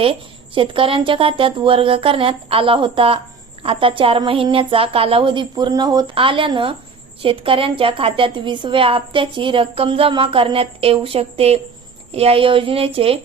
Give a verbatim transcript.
शेतकऱ्यांच्या खात्यात वर्ग करण्यात आला होता। आता चार महिन्याचा कालावधी पूर्ण होत आल्यानं शेतकऱ्यांच्या खात्यात वीसव्या हप्त्याची रक्कम जमा करण्यात येऊ शकते। या योजनेचे